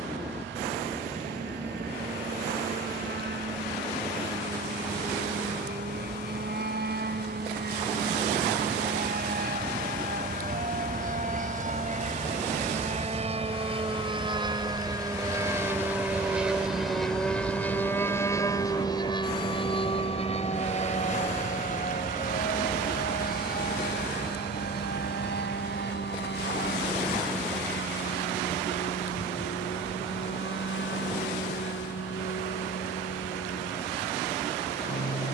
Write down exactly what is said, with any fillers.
(no speech)